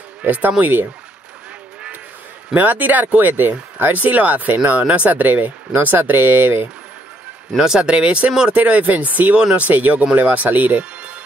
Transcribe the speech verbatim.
Está muy bien. Me va a tirar cohete. A ver si lo hace. No, no se atreve. No se atreve. No se atreve. Ese mortero defensivo no sé yo cómo le va a salir, eh.